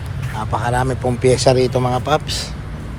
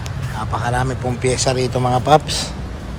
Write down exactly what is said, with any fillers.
Napakarami pong pyesa rito mga paps.